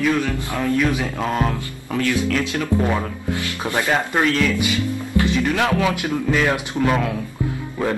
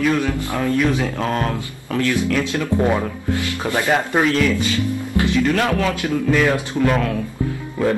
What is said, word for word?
Using, I'm using, um, I'm gonna use inch and a quarter, cause I got three inch. Cause you do not want your nails too long.